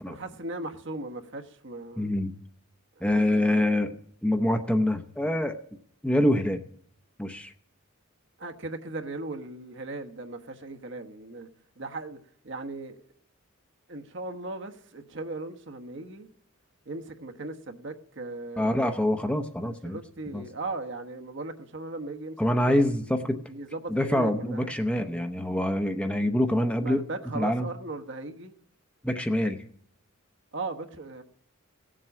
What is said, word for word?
انا حاسس انها محسومه ما فيهاش ما... مم. آه المجموعة الثامنة آه ريال وهلال. وش آه كده كده الريال والهلال ده ما فيهاش اي كلام. ده ح... يعني ان شاء الله بس تشابي الونسو لما يجي يمسك مكان السباك اه لا، آه هو خلاص خلاص فهمت انشيلوتي. خلاص. اه يعني ما بقول لك ان شاء الله لما يجي يمسك كمان عايز صفقة يظبط دفاع الدنيا وباك كده. شمال، يعني هو يعني هيجيبوا له كمان ما قبل الباك كأس خلاص العالم ارنولد هيجي. باك شمال. اه باك ش-